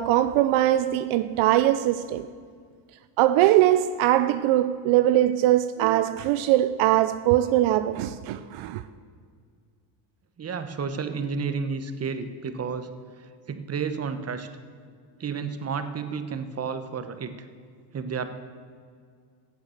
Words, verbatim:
compromise the entire system. Awareness at the group level is just as crucial as personal habits. Yeah, social engineering is scary because it preys on trust. Even smart people can fall for it if they are